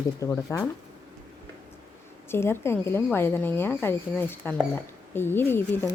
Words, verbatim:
ഇട്ട് കൊടുക്കാം. ചിലർക്കെങ്കിലും വഴുതനങ്ങ കഴിക്കുന്നത് ഇഷ്ടമല്ല. ഈ രീതിയിൽ